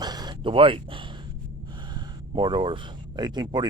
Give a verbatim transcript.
Dwight Mordorf, eighteen forty-five.